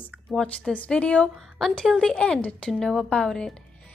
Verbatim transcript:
Watch this video until the end to know about it.